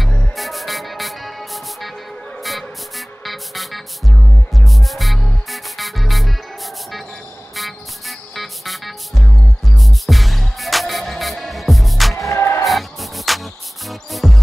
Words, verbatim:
(no speech)